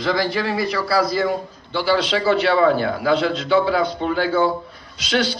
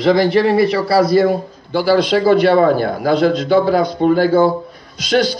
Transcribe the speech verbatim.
że będziemy mieć okazję do dalszego działania na rzecz dobra wspólnego wszystkich.